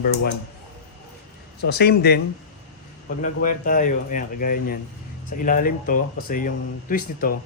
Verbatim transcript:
number one. So same din, pag nag-wire tayo, ayan, kagaya niyan. Sa ilalim to, kasi yung twist nito,